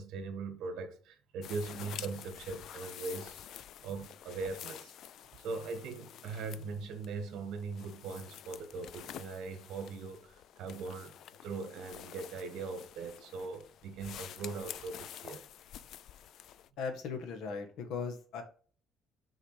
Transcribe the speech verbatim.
sustainable products, reduce misconception, and raise of awareness. So I think I had mentioned there so many good points for the topic, and I hope you have gone through and get the idea of that. So we can conclude our topic here. Absolutely right. Because I,